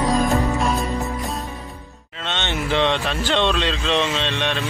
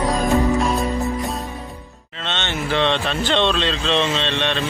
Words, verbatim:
என்னன்னா இந்த தஞ்சாவூரில் இருக்கிறவங்க எல்லாருமே